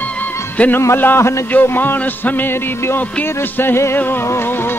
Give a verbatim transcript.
तिन मलाहन जो माण समेरी ॿियो केर सहे।